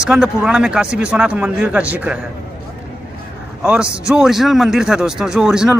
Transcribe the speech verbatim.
स्कंद पुराण में काशी विश्वनाथ मंदिर का जिक्र है और जो ओरिजिनल मंदिर था दोस्तों, जो ओरिजिनल